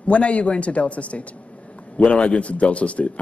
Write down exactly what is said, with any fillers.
When are you going to Delta State? When am I going to Delta State?